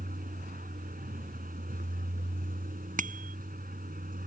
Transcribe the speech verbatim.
(no speech)